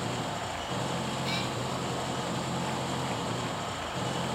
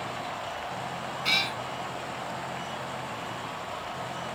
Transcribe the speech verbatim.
(no speech)